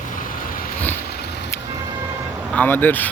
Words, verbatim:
আমাদের